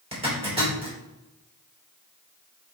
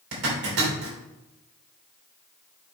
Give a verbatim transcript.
(no speech)